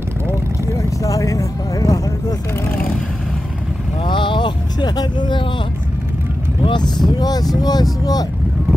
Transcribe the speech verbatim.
大きいの来た。ありがとうございます。ああ、大きいのありがとうございます。うわ、すごいすごいすごい。